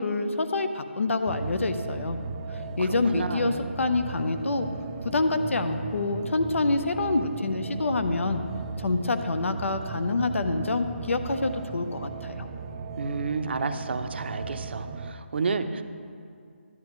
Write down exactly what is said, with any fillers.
태도를 서서히 바꾼다고 알려져 있어요. 예전 미디어 습관이 강해도 부담 갖지 않고 천천히 새로운 루틴을 시도하면 점차 변화가 가능하다는 점 기억하셔도 좋을 것 같아요. 음, 알았어. 잘 알겠어. 오늘